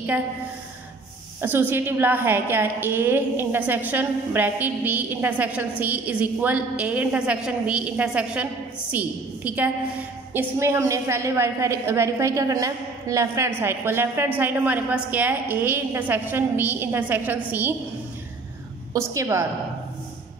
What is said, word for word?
ठीक है। Associative law है क्या, A intersection bracket B intersection C is equal A intersection B intersection C. ठीक है, इसमें हमने पहले वेरीफाई वेरीफाई क्या करना है, लेफ्ट हैंड साइड को। लेफ्ट हैंड साइड हमारे पास क्या है, A intersection B intersection C. उसके बाद